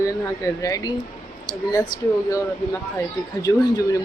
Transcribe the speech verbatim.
नहा के रेडी, अभी नेक्स्ट डे हो गया और अभी मैं खाई थी खजूर जो मुझे